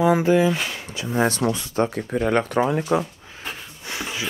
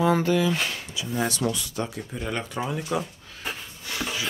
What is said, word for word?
Čia mūsų ta kaip ir elektronika.